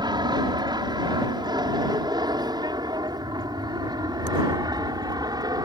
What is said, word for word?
(no speech)